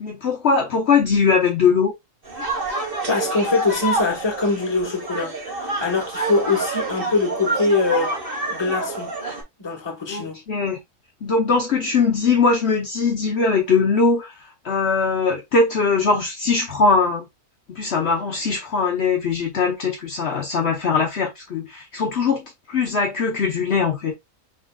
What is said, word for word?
Mais pourquoi, pourquoi diluer avec de l'eau? Parce qu'en fait, sinon ça va faire comme du lait au chocolat. Alors qu'il faut aussi un peu le côté euh, glaçon dans le frappuccino. Okay. Donc dans ce que tu me dis, moi je me dis diluer avec de l'eau. Euh, peut-être euh, genre si je prends un... En plus ça m'arrange, si je prends un lait végétal, peut-être que ça, ça va faire l'affaire. Parce que ils sont toujours plus aqueux que du lait en fait.